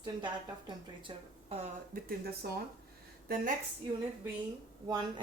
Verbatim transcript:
constant that of temperature uh, within the zone. The next unit being one